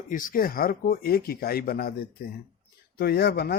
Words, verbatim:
इसके हर को एक इकाई बना देते हैं। तो यह बना